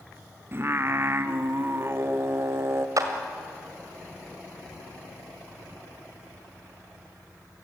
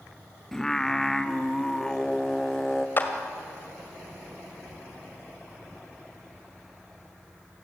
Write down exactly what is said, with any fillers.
(no speech)